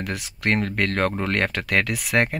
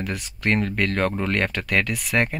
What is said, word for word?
the screen will be locked only after thirty seconds.